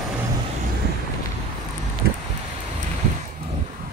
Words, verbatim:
(no speech)